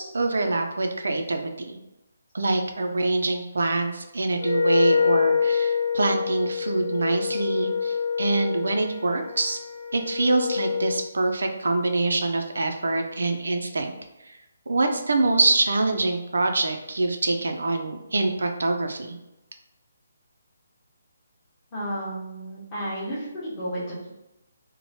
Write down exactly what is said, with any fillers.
overlap with creativity, like arranging plants in a new way or planting food nicely. And when it works, it feels like this perfect combination of effort and instinct. What's the most challenging project you've taken on in photography? Um, I usually go with the flow.